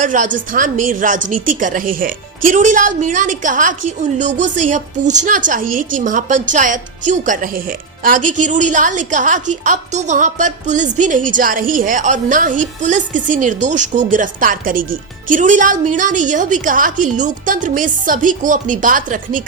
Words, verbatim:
राजस्थान में राजनीति कर रहे हैं। किरोड़ीलाल मीणा ने कहा कि उन लोगों से यह पूछना चाहिए कि महापंचायत क्यों कर रहे हैं। आगे किरोड़ीलाल ने कहा कि अब तो वहां पर पुलिस भी नहीं जा रही है और न ही पुलिस किसी निर्दोष को गिरफ्तार करेगी। किरोड़ीलाल मीणा ने यह भी कहा कि लोकतंत्र में सभी को अपनी बात रखने